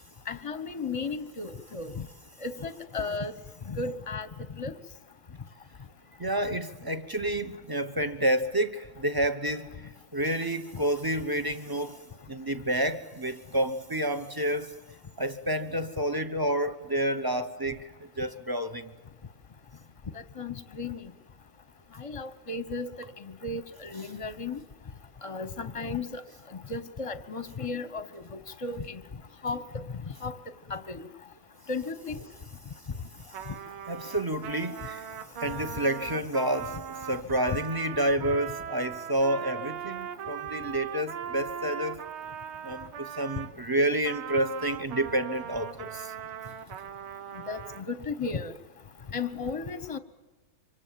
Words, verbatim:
I have been meaning to, though. Is it as good as it looks? Yeah, it's actually uh, fantastic. They have this really cozy reading nook in the back with comfy armchairs. I spent a solid hour there last week just browsing. That sounds dreamy. I love places that encourage lingering. Uh, sometimes uh, just the atmosphere of a bookstore in half the, half the appeal. Don't you think? Absolutely. And the selection was surprisingly diverse. I saw everything from the latest bestsellers um, to some really interesting independent authors. That's good to hear. I'm always on